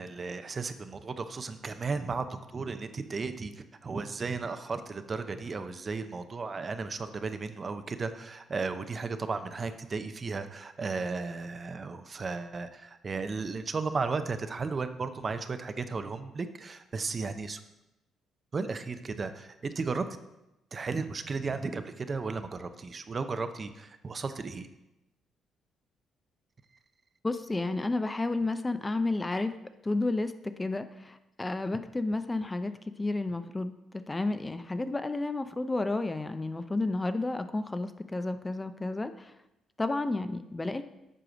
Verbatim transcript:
ال إحساسِك بالموضوع ده، خصوصًا كمان مع الدكتور إن أنتِ اتضايقتِ، هو إزاي أنا أخّرت للدرجة دي، أو إزاي الموضوع أنا مش واخدة بالي منّه أوي كده، آآ ودي حاجة طبعًا من حقِّك تتضايقي فيها، آآ ف آآ ال إن شاء الله مع الوقت هتتحل، وأنا برضه معايا شوية حاجات هاقولهم لِك، بس يعني سؤال أخير كده، أنتِ جرّبتِ تحلّي المشكلة دي عندِك قبل كده والّا ما جرّبتيش؟ ولو جرّبتِ وصلتِ لإيه؟ بُص، يعني أنا باحاول مثلًا أعمل عارف to do list كده، آآ باكتب مثلًا حاجات كتير المفروض تتعمل، يعني حاجات بقى اللي هي المفروض ورايا، يعني المفروض النهارده أكون خلّصت كذا، وكذا، وكذا. طبعًا يعني بالاقي